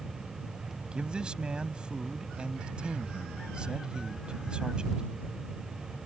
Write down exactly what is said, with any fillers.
"Give this man food and detain him," said he to the sergeant.